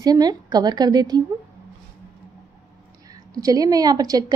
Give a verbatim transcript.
इसे मैं कवर कर देती हूँ। तो चलिए मैं यहाँ पर चेक